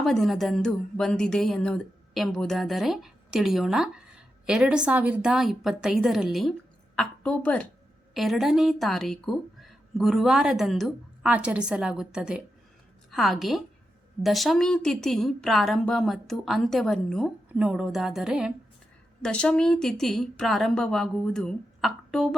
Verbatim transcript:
ಯಾವ ದಿನದಂದು ಬಂದಿದೆ ಎನ್ನು ಎಂಬುದಾದರೆ ತಿಳಿಯೋಣ. ಎರಡು ಸಾವಿರದ ಇಪ್ಪತ್ತೈದರಲ್ಲಿ ಅಕ್ಟೋಬರ್ ಎರಡನೇ ತಾರೀಕು ಗುರುವಾರದಂದು ಆಚರಿಸಲಾಗುತ್ತದೆ. ಹಾಗೆ ದಶಮಿ ತಿಥಿ ಪ್ರಾರಂಭ ಮತ್ತು ಅಂತ್ಯವನ್ನು ನೋಡೋದಾದರೆ ದಶಮಿ ತಿಥಿ ಪ್ರಾರಂಭವಾಗುವುದು ಅಕ್ಟೋಬರ್